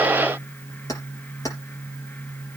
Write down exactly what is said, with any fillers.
(no speech)